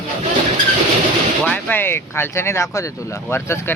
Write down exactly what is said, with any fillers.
wifi खालचं नाही दाखवते तुला, वरचंच